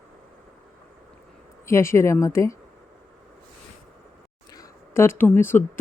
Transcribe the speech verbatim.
या शिऱ्यामध्ये. तर तुम्ही सुद्धा